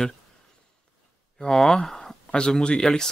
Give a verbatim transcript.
Ja, also muss ich ehrlich sagen,